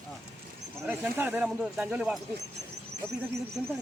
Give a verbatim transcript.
చెంచాడు వేరే ముందు దాని జోలి వాడుతుంది